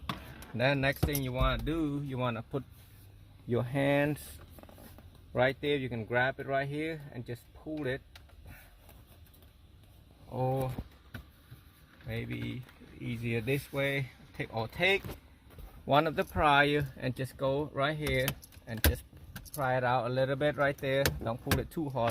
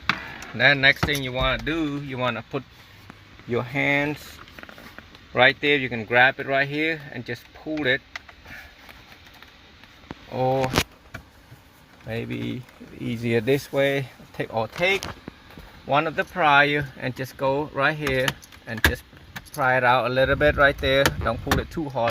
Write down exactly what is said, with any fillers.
Then next thing you want to do, you want to put your hands right there. You can grab it right here and just pull it, or maybe easier this way. Take or take one of the pliers and just go right here and just pry it out a little bit right there. Don't pull it too hard.